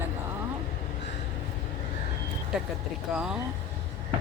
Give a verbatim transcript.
கத்திரிக்காய்